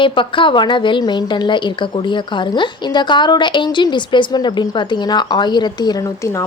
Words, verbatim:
பக்காவான வெல் மெயின்டெனில் இருக்கக்கூடிய காருங்க. இந்த காரோட என்ஜின் டிஸ்பிளேஸ்மெண்ட் அப்படின்னு பார்த்தீங்கன்னா ஆயிரத்தி இருநூத்தி நாற்பது